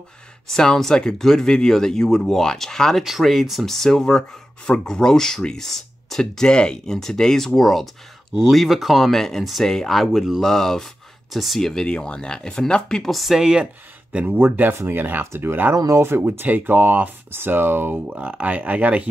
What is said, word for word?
sounds like a good video that you would watch. How to trade some silver for groceries today, in today's world. Leave a comment and say, I would love to see a video on that. If enough people say it, then we're definitely going to have to do it. I don't know if it would take off, so I, I got to hear